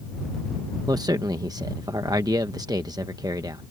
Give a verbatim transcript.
Most certainly, he said, if our idea of the state is ever carried out.